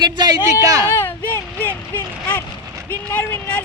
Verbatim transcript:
tickets అయింది ఇంకా win win winner winner winner